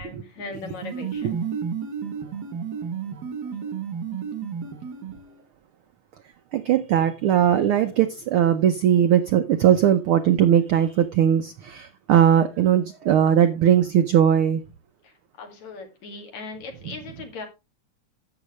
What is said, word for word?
and the motivation. I get that. La- life gets uh, busy, but it's, it's also important to make time for things, uh, you know, j- uh, that brings you joy. Absolutely. And it's easy to get